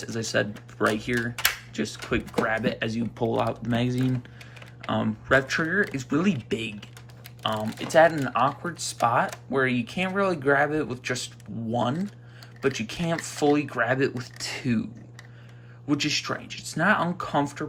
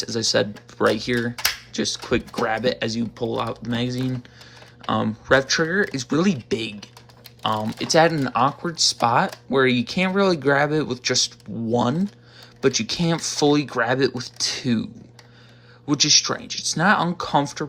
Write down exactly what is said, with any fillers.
as I said, right here. Just quick grab it as you pull out the magazine. Um, rev trigger is really big. Um, it's at an awkward spot where you can't really grab it with just one, but you can't fully grab it with two, which is strange. It's not uncomfortable.